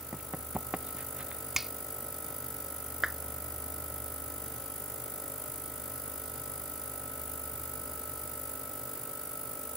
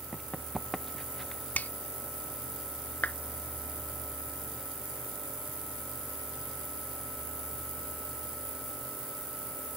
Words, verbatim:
(no speech)